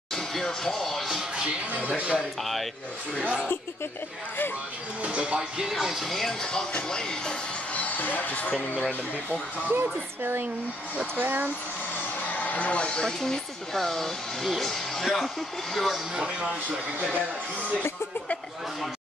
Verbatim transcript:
Hi. So by getting his hands up late, just filming the random people? Yeah, just filming what's around. Watching the Super Bowl. Yeah.